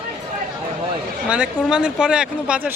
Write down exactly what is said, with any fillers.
মানে কুরবানির পরে এখনো বাজার